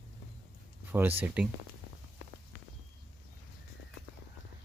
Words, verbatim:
फळ सेटिंग.